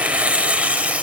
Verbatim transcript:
(no speech)